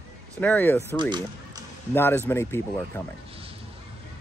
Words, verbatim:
Scenario three, not as many people are coming.